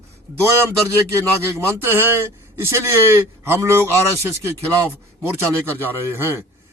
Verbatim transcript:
दोयम दर्जे के नागरिक मानते हैं, इसीलिए हम लोग आरएसएस के खिलाफ मोर्चा लेकर जा रहे हैं।